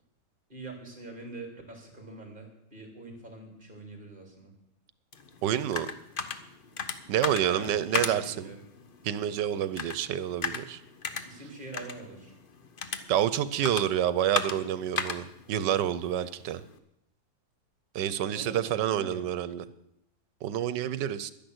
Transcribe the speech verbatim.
İyi yapmışsın ya, benim de biraz sıkıldım ben de. Bir oyun falan bir şey oynayabiliriz aslında. Oyun mu? Ne oynayalım? Ne, ne dersin? Bilmece olabilir, şey olabilir. İsim şehir hayvan olur. Ya o çok iyi olur ya. Bayağıdır oynamıyorum onu. Yıllar oldu belki de. En son lisede falan oynadım herhalde. Onu oynayabiliriz.